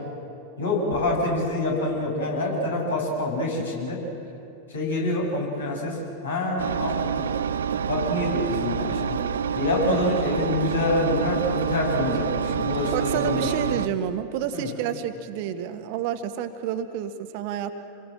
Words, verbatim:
Yok, bahar temizliği yapan yok. Yani her taraf paspal, leş içinde. Şey geliyor, Pamuk Prenses. Ha, bak niye diyor kızım? E yapmadan önce elini güzel her tertemiz yapmış. Bak sana bir şey diyeceğim ama. Burası hiç gerçekçi değil ya. Allah aşkına sen kralın kızısın. Sen hayat